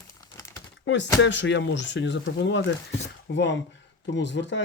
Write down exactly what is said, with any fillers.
Ось те, що я можу сьогодні запропонувати вам. Тому звертайтеся.